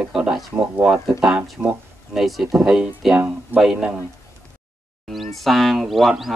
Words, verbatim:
có đại chmua vò từ tam chmua này sẽ thấy tiếng bay năng sang vọt